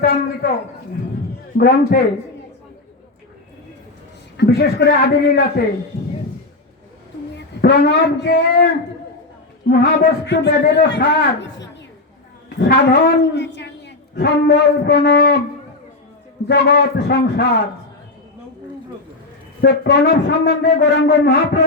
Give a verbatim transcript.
গ্রন্থে বিশেষ করে আদিলীলাতে প্রণব যে মহাবস্তু বেদেরও সার, সাধন সম্বল প্রণব জগৎ সংসার। প্রণব সম্বন্ধে গৌরাঙ্গ মহাপ্রভু